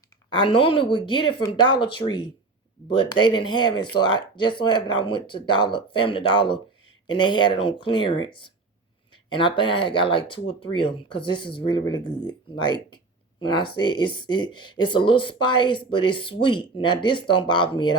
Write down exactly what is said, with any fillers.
I normally would get it from Dollar Tree, but they didn't have it. So I just so happened I went to Dollar Family Dollar and they had it on clearance. And I think I had got like two or three of them because this is really, really good. Like when I said it's it, it's a little spice, but it's sweet. Now this don't bother me at all.